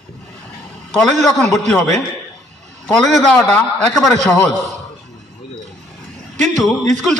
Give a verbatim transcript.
কলেজে যখন ভর্তি হবে, কলেজে যাওয়াটা একেবারে সহজ, কিন্তু স্কুল